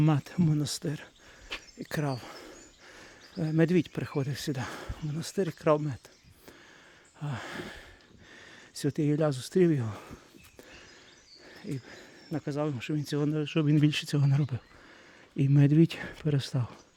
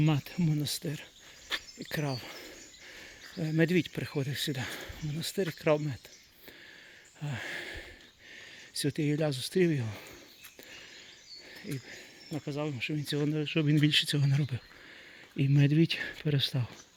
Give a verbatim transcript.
Мати монастир і крав. Медвідь приходив сюди, в монастир і крав мед. Святий Ілля зустрів його і наказав йому, що він, цього не, щоб він більше цього не робив. І медвідь перестав.